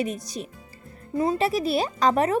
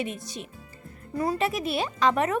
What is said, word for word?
দিচ্ছি। নুনটাকে দিয়ে আবারও